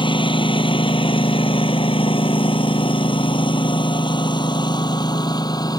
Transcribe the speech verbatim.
(no speech)